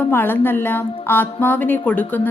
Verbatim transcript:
അളന്നെല്ലാം ആത്മാവിനെ കൊടുക്കുന്ന